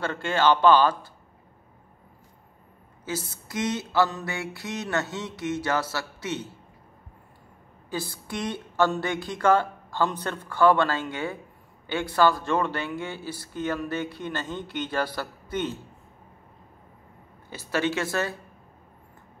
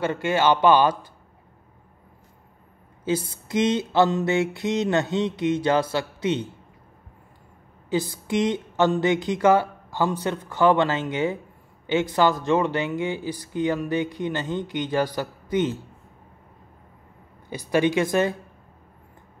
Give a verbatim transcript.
करके आपात इसकी अनदेखी नहीं की जा सकती। इसकी अनदेखी का हम सिर्फ ख बनाएंगे, एक साथ जोड़ देंगे, इसकी अनदेखी नहीं की जा सकती। इस तरीके से